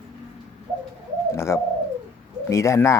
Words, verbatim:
นะครับนี่ด้านหน้า